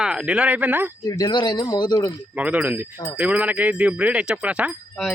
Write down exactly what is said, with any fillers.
Delivery అయిపోయిందా? Delivery అయింది, మగదూడు ఉంది. మగదూడు ఉంది. ఇప్పుడు మనకి బ్రీడ్ హెచ్ఎఫ్ క్రాసా?